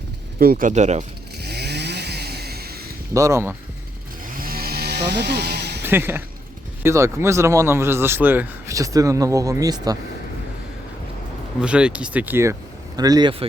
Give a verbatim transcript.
пилка дерев. Да, Рома? Та не дуже. І так, ми з Романом вже зайшли в частину нового міста. Вже якісь такі рельєфи